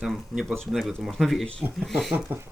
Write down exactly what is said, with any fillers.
Tam niepotrzebnego to można wieść.